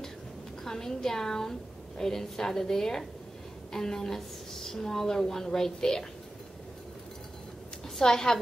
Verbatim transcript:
coming down right inside of there, and then a smaller one right there. So I have